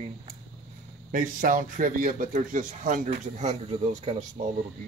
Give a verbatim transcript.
May sound trivia, but there's just hundreds and hundreds of those kind of small little geese.